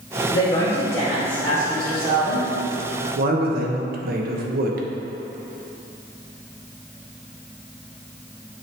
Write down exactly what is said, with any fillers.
They're going to dance, asked Missus Alvin. Why were they not made of wood?